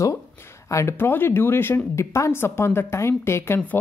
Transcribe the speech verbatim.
So, and project duration depends upon the time taken for